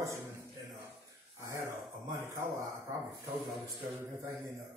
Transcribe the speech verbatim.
And uh, I had a, a Monte Carlo. I probably told y'all this story and everything. And, uh,